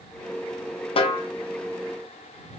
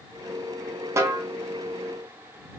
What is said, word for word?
(no speech)